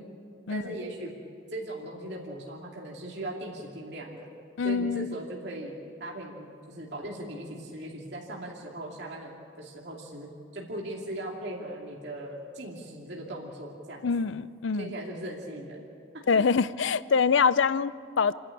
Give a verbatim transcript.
但是也许这种东西的补充，它可能是需要定时定量的，所以你这时候就可以搭配就是保健食品一起吃，也许是在上班的时候、下班的时候吃，就不一定是要配合你的进食这个动作这样子。嗯嗯，听起来是不是很吸引人？对对，你好像保